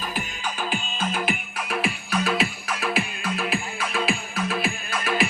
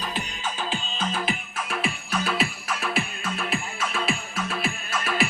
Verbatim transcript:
(no speech)